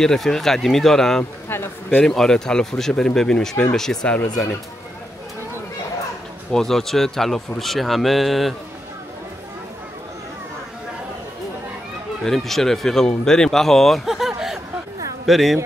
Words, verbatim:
یه رفیق قدیمی دارم، بریم آره طلا فروشه بریم ببینیمش، بریم بهش یه سر بزنیم. بازارچه طلا فروشی همه، بریم پیش رفیقمون. بریم بهار بریم.